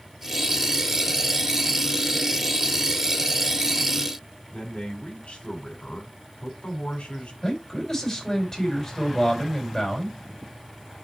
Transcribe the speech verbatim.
Then they reached the river, put the horses... Thank goodness the slim teeter's still bobbing and bowing.